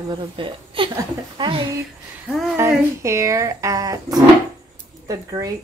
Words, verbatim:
A little bit. Hi. Hi. I'm here at the Great